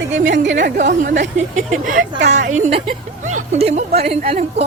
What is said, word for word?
Game yung ginagawa mo na kain na. Hindi mo pa rin alam ko